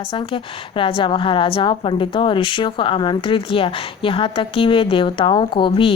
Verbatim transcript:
असंख्य राजा महाराजाओं पंडितों और ऋषियों को आमंत्रित किया, यहाँ तक कि वे देवताओं को भी